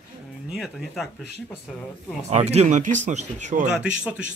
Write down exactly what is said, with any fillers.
Нет, они так пришли просто. Ну, а где написано, что? Чего? Ну, да, тысяча шестьсот, тысяча